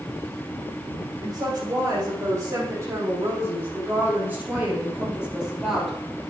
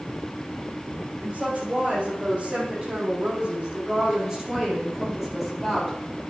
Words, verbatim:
And such wise of those sempiternal roses the garlands twain encompassed us about,